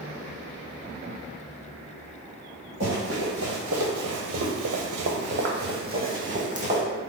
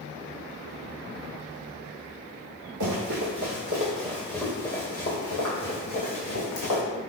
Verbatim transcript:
(no speech)